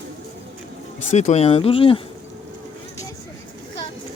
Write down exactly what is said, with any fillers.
Освітлення не дуже є.